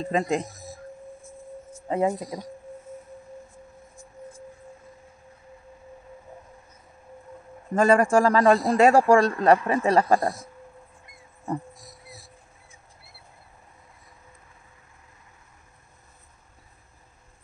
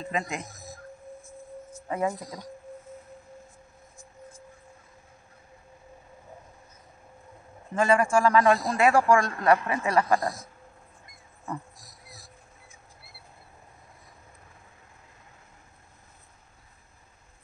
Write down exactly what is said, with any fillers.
Frente. Allá se quedó. No le abras toda la mano, un dedo por la frente, las patas. Oh.